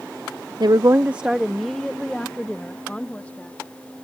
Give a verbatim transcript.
They were going to start immediately after dinner, on horseback.